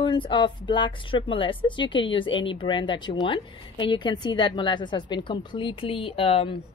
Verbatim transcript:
of black strip molasses. You can use any brand that you want, and you can see that molasses has been completely um